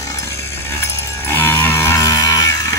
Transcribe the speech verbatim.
(no speech)